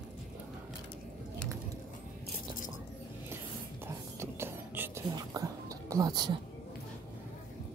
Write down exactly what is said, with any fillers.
Так, тут четверка. Тут платье